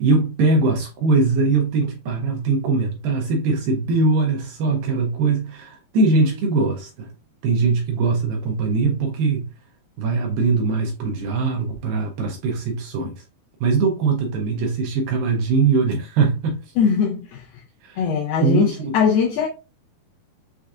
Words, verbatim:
E eu pego as coisas, aí eu tenho que parar, eu tenho que comentar. Você percebeu? Olha só aquela coisa. Tem gente que gosta. Tem gente que gosta da companhia porque vai abrindo mais para o diálogo, para as percepções. Mas dou conta também de assistir caladinho e olhar. É, a gente, a gente é